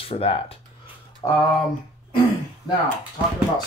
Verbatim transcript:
for that. Um, now, talking about